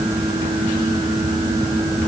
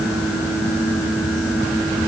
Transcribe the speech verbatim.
(no speech)